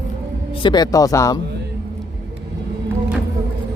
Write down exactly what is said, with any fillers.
สิบเอ็ดต่อสาม